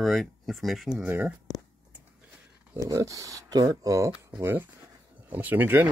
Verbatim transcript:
right information there. So let's start off with, I'm assuming January.